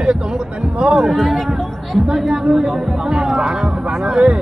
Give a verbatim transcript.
Cũng có tình môn. Bạn bạn ơi.